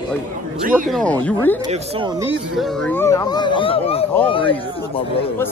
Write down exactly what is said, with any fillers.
Like, what you working on? You read? If someone needs me to read, I'm, I'm the only call reader. This is my brother.